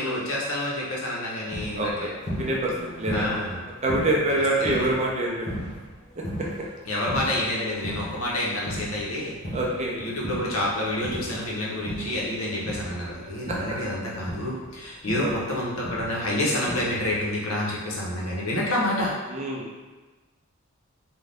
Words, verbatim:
నేను వచ్చేస్తాను అని చెప్పేసి అన్నాను కానీ వినే పరిస్థితి లేదా కాబట్టి చెప్పారు కాబట్టి ఎవరి మాట ఎవరి మాట ఏంటంటే లేదు నేను ఒక్క మాట ఏంటంటే సేమ్ ఇది ఓకే యూట్యూబ్లో కూడా చాలా వీడియో చూసాను ఫిల్మ్ గురించి అది ఇది అని చెప్పేసి అన్నారు అంతా కాదు ఏదో మొత్తం అంతా కూడా హైయెస్ట్ అన్ఎంప్లాయ్మెంట్ రేట్ ఉంది ఇక్కడ అని చెప్పేసి అన్నాను కానీ వినట్లా మాట